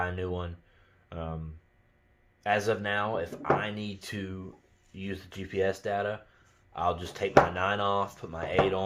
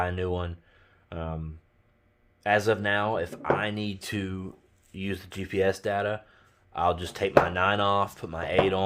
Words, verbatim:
a new one. Um, as of now, if I need to use the G P S data, I'll just take my nine off, put my eight on.